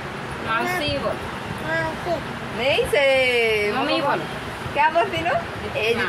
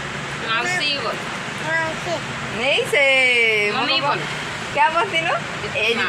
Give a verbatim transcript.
नहीं से मम्मी बोल क्या बोलती नो? एजी